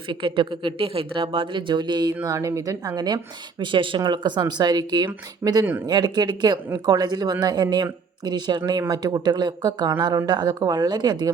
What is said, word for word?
സർട്ടിഫിക്കറ്റൊക്കെ കിട്ടി ഹൈദരാബാദിൽ ജോലി ചെയ്യുന്നതാണ് മിഥുൻ. അങ്ങനെ വിശേഷങ്ങളൊക്കെ സംസാരിക്കുകയും മിഥുൻ ഇടയ്ക്കിടയ്ക്ക് കോളേജിൽ വന്ന് എന്നെയും ഗിരീഷേട്ടനെയും മറ്റു കുട്ടികളെയൊക്കെ കാണാറുണ്ട്. അതൊക്കെ വളരെയധികം